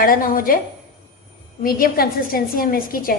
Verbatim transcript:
गाढ़ा ना हो जाए, मीडियम कंसिस्टेंसी हमें इसकी चाहिए।